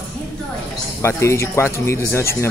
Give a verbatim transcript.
Bateria de quatro mil e duzentos miliampères-hora.